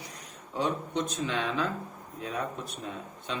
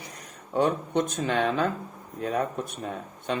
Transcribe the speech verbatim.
और कुछ नया ना, ये रहा कुछ नया।